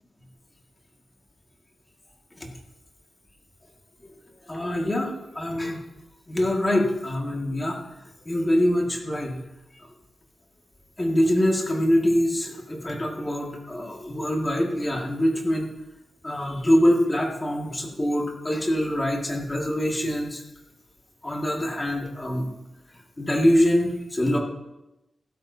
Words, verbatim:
Uh, yeah, um, you're right. I mean, yeah, you're very much right. Indigenous communities, if I talk about uh, worldwide, yeah, enrichment, uh, global platforms support cultural rights and preservations. On the other hand, um, delusion, so